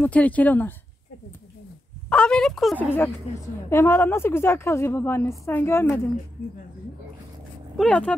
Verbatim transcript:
Bu tehlikeli onlar. Aa benim kuzum güzel. Benim halam nasıl güzel kazıyor babaannesi. Sen görmedin. Buraya atar.